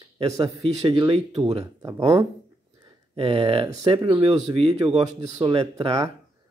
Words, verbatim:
essa ficha de leitura, tá bom? É, sempre nos meus vídeos eu gosto de soletrar